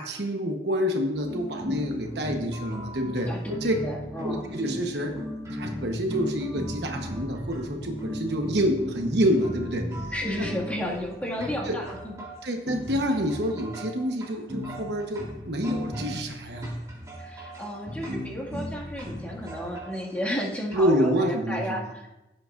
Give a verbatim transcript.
侵入关什么的都把那个给带进去了嘛，对不对？这个确确实实它本身就是一个集大成的，或者说就本身就硬很硬的，对不对？是是是，非常硬，非常量大。对，那第二个你说有些东西就就后边就没有了，这是啥呀？呃，就是比如说像是以前可能那些清朝时候大家。